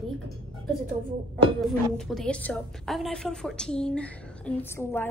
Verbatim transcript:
week because it's over, over multiple days. So I have an iPhone fourteen and it's live.